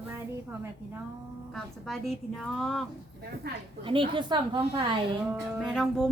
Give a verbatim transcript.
สบายดีพ่อแม่พี่น้องกลับสบายดีพี่น้องอันนี้คือซ่อมของไผ่แม่น้องบุ้ม